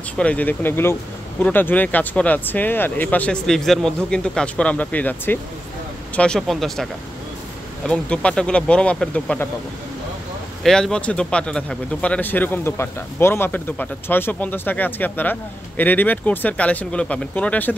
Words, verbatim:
করা, এই যে দেখুন এগুলো পুরোটা জুড়ে কাজ করা আছে। আর এই পাশে স্লিভসের মধ্যেও কিন্তু কাজ করা আমরা পেয়ে যাচ্ছি ছয়শো পঞ্চাশ টাকা। এবং দোপাট্টাগুলো বড় মাপের দোপাট্টা পাবো। এই আসবে হচ্ছে দোপাট্টাটা থাকবে, দোপাট্টাটা সেরকম দোপাট্টা, বড় মাপের দোপাট্টা, ছয়শো পঞ্চাশ টাকায় আজকে আপনারা এই রেডিমেড কোর্সের কালেকশনগুলো পাবেন। কোনোটার সাথে